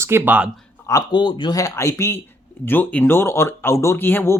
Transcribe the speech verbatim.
उसके बाद आपको जो है आईपी जो इंडोर और आउटडोर की है वो